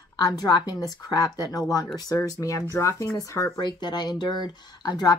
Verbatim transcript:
I'm dropping this crap that no longer serves me. I'm dropping this heartbreak that I endured. I'm dropping